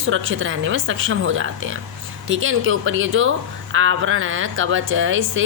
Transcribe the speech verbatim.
सुरक्षित रहने में सक्षम हो जाते हैं। ठीक है, इनके ऊपर ये जो आवरण है, कवच है, इससे